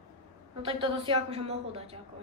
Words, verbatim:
No tak to si akože mohol dať ako.